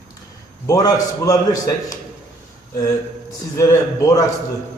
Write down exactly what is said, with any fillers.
Boraks bulabilirsek e, sizlere borakslı